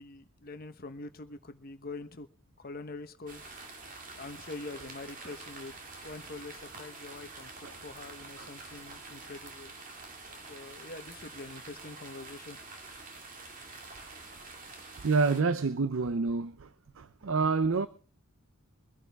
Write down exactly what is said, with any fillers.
be learning from YouTube. It could be going to culinary school. I'm sure you, as a married person, would want to always surprise your wife and cook for her, you know, something incredible. So yeah, this would be an interesting conversation. Yeah, that's a good one. You know, uh, you know,